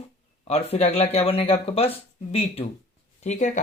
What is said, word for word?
और फिर अगला क्या बनेगा आपके पास बी टू। ठीक है।